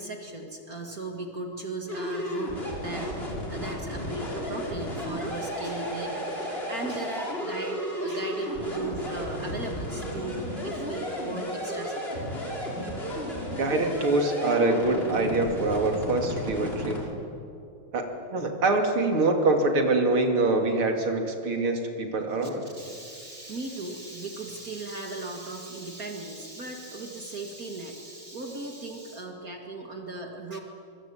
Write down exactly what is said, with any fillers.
sections, uh, so we could choose a route that that's appropriate for our skin area. And there are guide, guided tours uh, available too if we want extra support. Guided tours are a good idea for our first river trip. Uh, I would feel more comfortable knowing uh, we had some experienced people around. Me too. We could still have a lot of independence, but with the safety net. What do you think, uh, kayaking on the rope